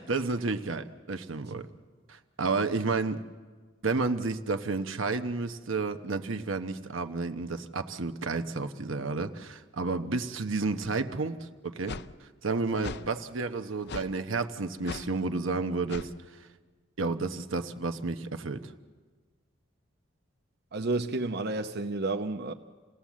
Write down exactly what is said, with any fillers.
Das ist natürlich geil, das stimmt wohl. Aber ich meine, wenn man sich dafür entscheiden müsste, natürlich wäre Nichtarbeiten das absolut Geilste auf dieser Erde. Aber bis zu diesem Zeitpunkt, okay, sagen wir mal, was wäre so deine Herzensmission, wo du sagen würdest, ja, das ist das, was mich erfüllt? Also es geht im allererster Linie darum,